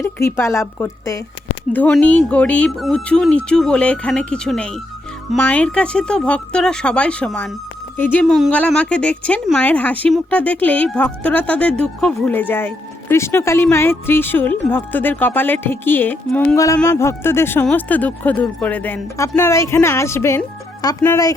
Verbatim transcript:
কৃপা লাভ করতে। ধনী গরিব উঁচু নিচু বলে এখানে কিছু নেই, মায়ের কাছে তো ভক্তরা সবাই সমান। এই যে মঙ্গলা মাকে দেখছেন, মায়ের হাসি মুখটা দেখলেই ভক্তরা তাদের দুঃখ ভুলে যায়। কৃষ্ণকালী মায়ের ত্রিশূল ভক্তদের কপালে ঠেকিয়ে মঙ্গলা মা ভক্তদের সমস্ত দুঃখ দূর করে দেন। আপনারা এখানে আসবেন, আপনারা